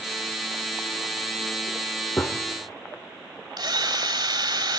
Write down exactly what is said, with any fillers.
(no speech)